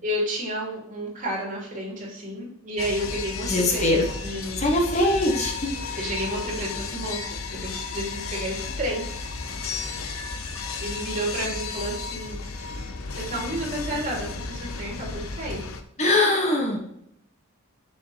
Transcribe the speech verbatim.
Eu tinha um um cara na frente, assim, e aí eu peguei e mostrei pra ele Desespero. assim "Sai da frente!" eu cheguei e mostrei pra ele e falei assim: "Moço, eu preciso preciso pegar esse trem". Ele virou pra mim e falou assim: "Você tá um minuto atrasada, porque seu trem acabou de sair".